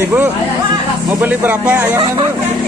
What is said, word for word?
Ibu, mau beli berapa ayamnya, Bu?